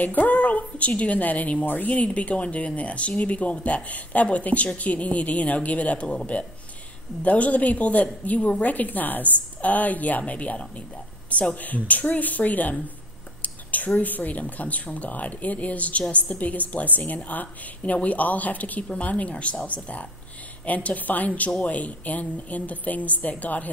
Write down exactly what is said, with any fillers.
Girl, what you doing that anymore? You need to be going doing this. You need to be going with that. That boy thinks you're cute and you need to, you know, give it up a little bit. Those are the people that you will recognize. Uh, yeah, maybe I don't need that. So hmm. true freedom, true freedom comes from God. It is just the biggest blessing. And, I, you know, we all have to keep reminding ourselves of that and to find joy in, in the things that God has